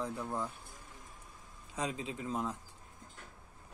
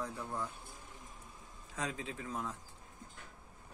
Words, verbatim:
Fayda var. Hər biri bir manat.